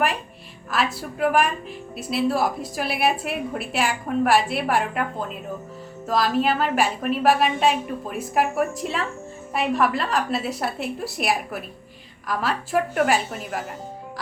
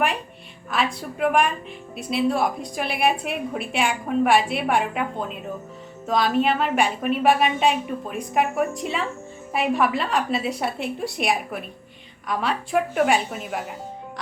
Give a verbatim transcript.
ভাই আজ শুক্রবার কৃষ্ণেন্দু অফিস চলে গেছে, ঘড়িতে এখন বাজে বারোটা পনেরো। তো আমি আমার ব্যালকনি বাগানটা একটু পরিষ্কার করছিলাম, তাই ভাবলাম আপনাদের সাথে একটু শেয়ার করি আমার ছোট্ট ব্যালকনি বাগান।